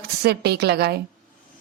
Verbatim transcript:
से टेक लगाए।